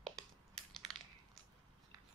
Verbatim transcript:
(no speech)